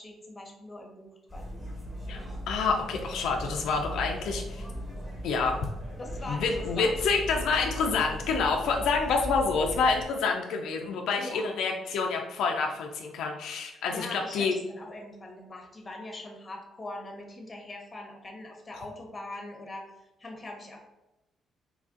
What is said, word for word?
steht zum Beispiel nur im Buch drin. Ah, okay. Ach, schade, das war doch eigentlich, ja, das war Wit witzig, das war interessant, genau. Sagen wir es mal so, es war interessant gewesen, wobei ich Ihre Reaktion ja voll nachvollziehen kann. Also ja, ich glaube, die... Ich habe das dann auch irgendwann gemacht, die waren ja schon hardcore, ne, mit hinterherfahren, Rennen auf der Autobahn oder haben, glaube ich, auch